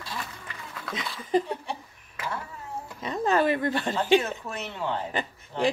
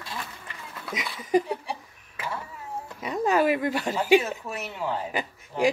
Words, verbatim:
Hello, everybody. I'll do a queen wave.